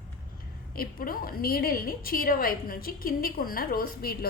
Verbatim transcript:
ఇప్పుడు నీడిల్ని చీర వైపు నుంచి కిందికి ఉన్న రోజ్ బీడ్లో